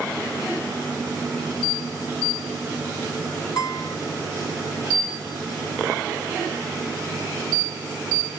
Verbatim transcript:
(no speech)